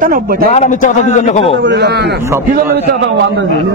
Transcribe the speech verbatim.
নব্বই না, আমি মিথ্যা কথা কি জন্য কব? কি জন্য মিথ্যা কথা?